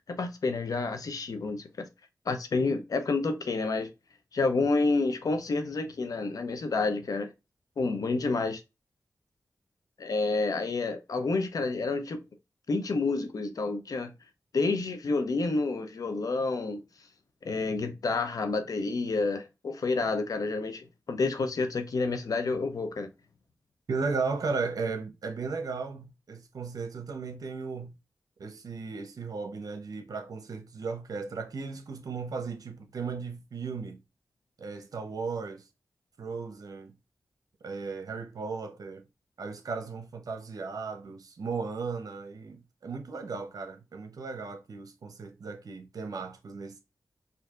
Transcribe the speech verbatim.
até participei, né? Já assisti, vamos dizer. Participei, é porque eu não toquei, né? Mas de alguns concertos aqui na, na minha cidade, cara. Pô, bonito demais. É, aí, é, alguns, cara, eram tipo vinte músicos e tal. Tinha desde violino, violão, é, guitarra, bateria. Pô, foi irado, cara. Geralmente, quando tem esses concertos aqui na minha cidade, eu, eu vou, cara. Que legal, cara. É, é bem legal esses concertos. Eu também tenho esse, esse hobby, né, de ir para concertos de orquestra. Aqui eles costumam fazer, tipo, tema de filme, é, Star Wars, Frozen, é, Harry Potter. Aí os caras vão fantasiados, Moana, e é muito legal, cara. É muito legal aqui os concertos aqui, temáticos nesse.